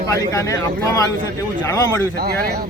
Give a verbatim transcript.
પાલિકાને આપવામાં આવ્યું છે તેવું જાણવા મળ્યું છે, ત્યારે